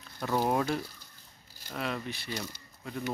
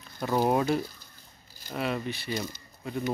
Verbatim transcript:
road വിഷയം ഒരു